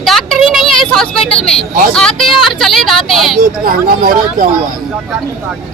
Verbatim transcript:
Doctor ही नहीं है इस हॉस्पिटल में, आते हैं और चले जाते हैं। क्या हुआ?